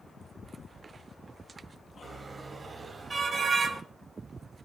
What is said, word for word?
(no speech)